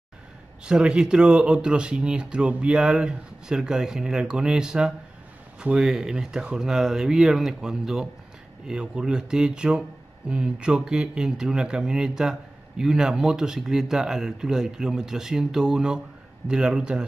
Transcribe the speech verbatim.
Se registró otro siniestro vial cerca de General Conesa. Fue en esta jornada de viernes cuando eh, ocurrió este hecho, un choque entre una camioneta y una motocicleta a la altura del kilómetro ciento uno de la ruta nacional.